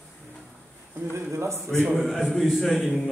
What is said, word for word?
I mean, the, the last. We, as we say in